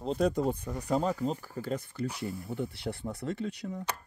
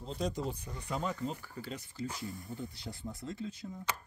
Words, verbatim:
Вот это вот сама кнопка как раз включения. Вот это сейчас у нас выключено.